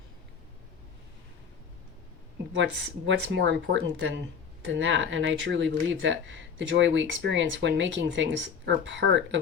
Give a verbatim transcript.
what's what's more important than than that? And I truly believe that the joy we experience when making things are part of